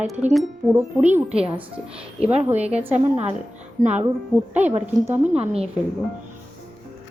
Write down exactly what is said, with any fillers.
থেকে কিন্তু পুরোপুরি উঠে আসছে। এবার হয়ে গেছে আমার নাড়ুর পুরটা, এবার কিন্তু আমি নামিয়ে ফেলবো।